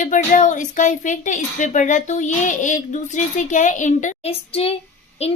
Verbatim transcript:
पड़ रहा है और इसका इफेक्ट इस पे पड़ रहा है, तो ये एक दूसरे से क्या है, इंटरलिंक्ड